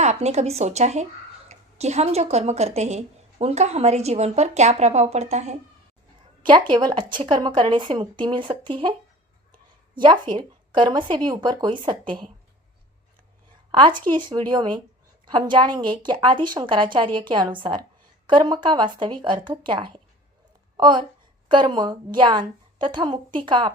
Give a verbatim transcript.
आपने कभी सोचा है कि हम जो कर्म करते हैं उनका हमारे जीवन पर क्या प्रभाव पड़ता है? क्या केवल अच्छे कर्म करने से मुक्ति मिल सकती है या फिर कर्म से भी ऊपर कोई सत्य है? आज की इस वीडियो में हम जानेंगे कि आदि शंकराचार्य के अनुसार कर्म का वास्तविक अर्थ क्या है और कर्म, ज्ञान तथा मुक्ति का